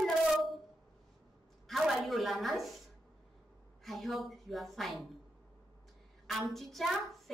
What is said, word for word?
Hello, how are you, learners? I hope you are fine. I'm teacher